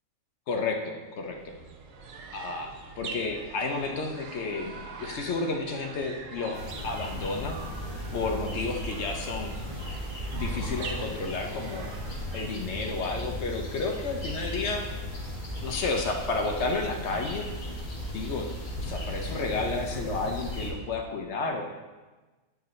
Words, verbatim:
Correcto, correcto. Ah, porque hay momentos de que estoy seguro que mucha gente los abandona por motivos que ya son difíciles de controlar, como el dinero o algo, pero creo que al final del día, no sé, o sea, para botarlo en la calle, digo, o sea, para eso regálaselo a alguien que lo pueda cuidar